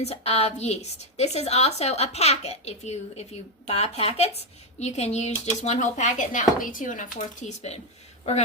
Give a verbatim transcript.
of yeast. This is also a packet. If you if you buy packets, you can use just one whole packet, and that will be two and a fourth teaspoon.